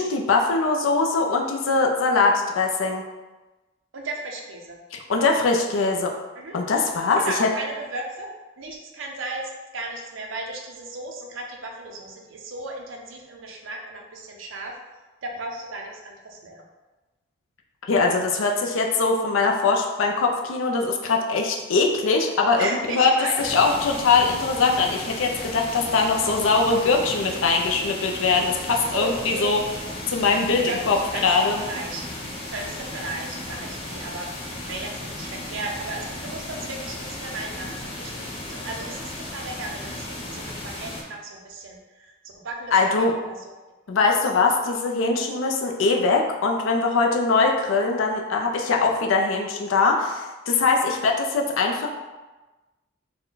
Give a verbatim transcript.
die Buffalo-Soße und diese Salatdressing. Und der Frischkäse. Und der Frischkäse. Mhm. Und das war's? Ich hätte keine Gewürze, nichts, kein Salz, gar nichts mehr, weil durch diese Soßen, gerade die Buffalo-Soße, die ist so intensiv im Geschmack und auch ein bisschen scharf, da brauchst du gar nichts anderes mehr. Okay, also das hört sich jetzt so von meiner Vorsch mein Kopfkino, das ist gerade echt eklig, aber irgendwie hört es sich auch total interessant an. Ich hätte jetzt gedacht, dass da noch so saure Gürkchen mit reingeschnippelt werden. Das passt irgendwie so zu meinem Bild im Kopf gerade. Also, weißt du was, diese Hähnchen müssen eh weg und wenn wir heute neu grillen, dann äh, habe ich ja auch wieder Hähnchen da. Das heißt, ich werde das jetzt einfach